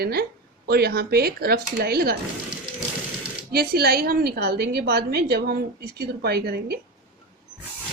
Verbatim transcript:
लेना और यहाँ पे एक रफ सिलाई लगा देंगे। ये सिलाई हम निकाल देंगे बाद में जब हम इसकी तुरपाई करेंगे।